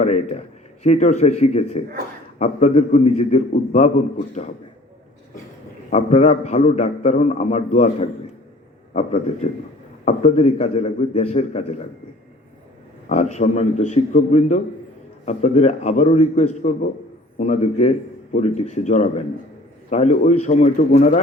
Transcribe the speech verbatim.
পারে এটা, সেটাও সে শিখেছে। আপনাদেরকে নিজেদের উদ্ভাবন করতে হবে। আপনারা ভালো ডাক্তার হন, আমার দোয়া থাকবে আপনাদের জন্য। আপনাদেরই কাজে লাগবে, দেশের কাজে লাগবে। আর সম্মানিত শিক্ষকবৃন্দ, আপনাদের আবারও রিকোয়েস্ট করব, ওনাদেরকে পলিটিক্সে জড়াবেন না, তাহলে ওই সময়টুকু ওনারা